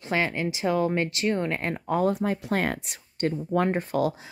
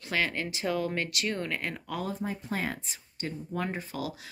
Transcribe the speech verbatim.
plant until mid-June, and all of my plants did wonderful